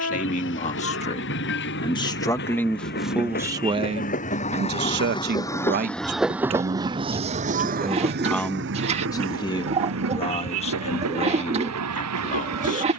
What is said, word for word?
claiming mastery and struggling for full sway and asserting right to dominate, to overcome, to live lives and reign at last.